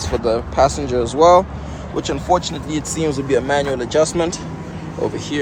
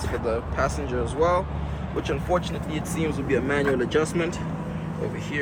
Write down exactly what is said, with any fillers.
for the passenger as well, which unfortunately it seems to be a manual adjustment over here.